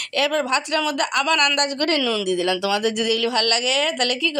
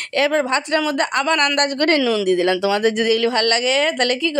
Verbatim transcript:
এবার ভাতটার মধ্যে আবার আন্দাজ করে নুন দিয়ে দিলাম। তোমাদের যদি এগুলি ভালো লাগে তাহলে কি